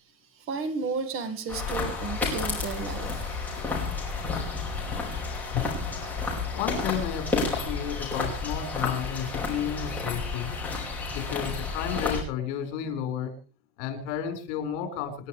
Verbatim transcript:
find more chances to improve their life. One thing I appreciate about small towns is the feeling of safety, because the crime rates are usually lower and parents feel more comfortable